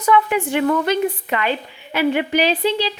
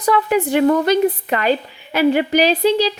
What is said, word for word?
Microsoft is removing Skype and replacing it